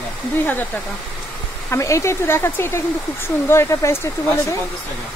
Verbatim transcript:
দুই হাজার টাকা। আমি এইটা একটু দেখাচ্ছি, এটা কিন্তু খুব সুন্দর, এটা প্রাইসটা একটু বলে দিই।